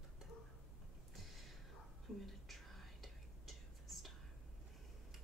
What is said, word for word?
I'm gonna try doing two this time.